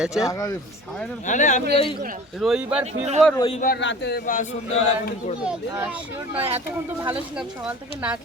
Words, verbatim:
মানে আমি এই রবিবার ফিরবো, রবিবার রাতে বা সন্ধ্যাবেলা ফোন করবো। এতক্ষণ তো ভালো ছিলাম, সকাল থেকে না